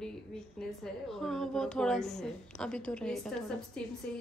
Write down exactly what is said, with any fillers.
weakness है और हाँ, वो थोड़ा सा अभी तो रहेगा, सब स्टीम से